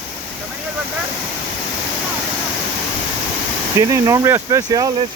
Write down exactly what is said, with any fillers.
¿Tienen nombres especiales?